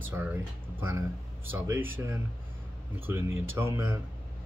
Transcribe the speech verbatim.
sorry, the plan of salvation, including the atonement,